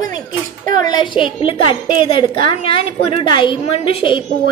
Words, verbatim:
നിങ്ങൾക്ക് ഇഷ്ടമുള്ള ഷേപ്പിൽ കട്ട് ചെയ്തെടുക്കാം. ഞാനിപ്പോൾ ഒരു ഡയമണ്ട് ഷേപ്പ്